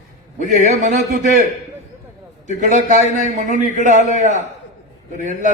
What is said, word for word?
म्हणजे हे म्हणत होते तिकडं काय नाही म्हणून इकडं आलं या, तर यांना